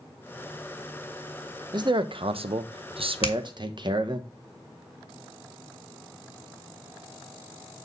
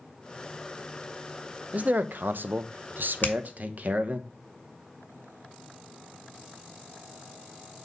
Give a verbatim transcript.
Is there a constable to spare to take care of him?